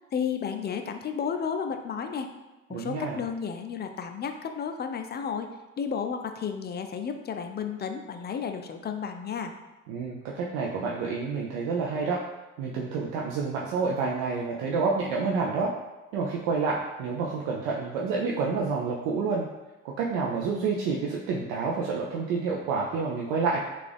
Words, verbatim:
Thì bạn dễ cảm thấy bối rối và mệt mỏi nè. Một Đúng số cách nha. đơn giản như là tạm ngắt kết nối khỏi mạng xã hội, đi bộ hoặc là thiền nhẹ sẽ giúp cho bạn bình tĩnh và lấy lại được sự cân bằng nha. Ừm, các cách này của bạn gợi ý mình thấy rất là hay đó. Mình từng thử tạm dừng mạng xã hội vài ngày và thấy đầu óc nhẹ nhõm hơn hẳn đó. Nhưng mà khi quay lại, nếu mà không cẩn thận vẫn dễ bị quấn vào dòng lặp cũ luôn. Có cách nào mà giúp duy trì cái sự tỉnh táo và chọn lọc thông tin hiệu quả khi mà mình quay lại?